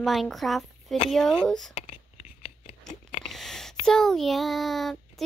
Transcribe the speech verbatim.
Minecraft videos. So yeah.